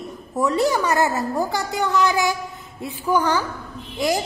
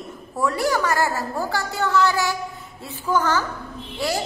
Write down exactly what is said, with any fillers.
होली हमारा रंगों का त्योहार है। इसको हम एक